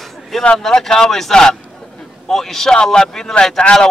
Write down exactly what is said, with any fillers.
inaad nala kaabaysaan oo insha Allah biidnillaahi ta'ala